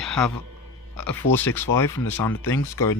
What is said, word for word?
have a four six five from the sound of things going